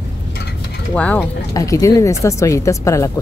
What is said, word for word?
Wow, aquí tienen estas toallitas para la cocina.